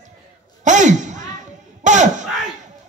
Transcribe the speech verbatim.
hai ba